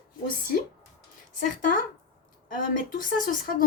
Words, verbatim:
aussi. Certains, euh, mais tout ça, ce sera dans